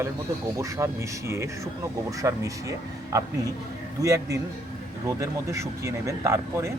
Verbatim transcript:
চালের মধ্যে গোবর সার মিশিয়ে শুকনো গোবর সার মিশিয়ে আপনি দুই একদিন রোদের মধ্যে শুকিয়ে নেবেন। তারপরে